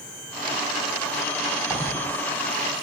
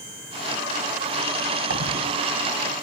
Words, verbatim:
(no speech)